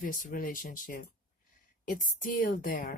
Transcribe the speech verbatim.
this relationship. It's still there.